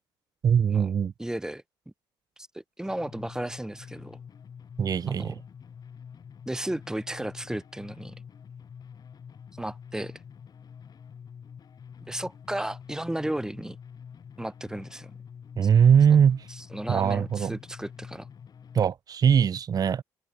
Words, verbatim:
うんうんう家で、ちょっと今思うとバカらしいんですけど、ん。いえいえいえ。あの、で、スープを一から作るっていうのにハマって、で、そっからいろんな料理にハマっていくんですよね。うーそ、ん。そのラーメンスーなるほど。プ作ってから。あ、いいですね。